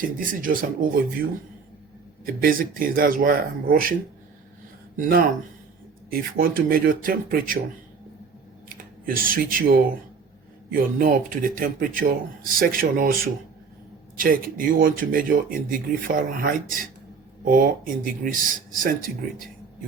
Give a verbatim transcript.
This is just an overview, the basic things. That's why I'm rushing. Now, if you want to measure temperature, you switch your your knob to the temperature section also. Check, do you want to measure in degree Fahrenheit or in degrees centigrade?